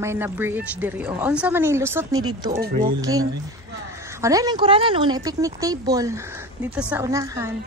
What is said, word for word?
May na bridge diri oh. Unsa man ning lusot ni dito og walking. Ano lang kuranan una picnic table dito sa unahan.